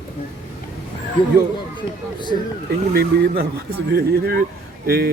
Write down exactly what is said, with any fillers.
Yok yok. Engin Bey'in bıyığından bahsediyor. Yeni bir e,